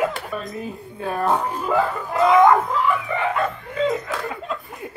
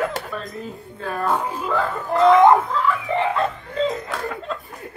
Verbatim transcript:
I need now.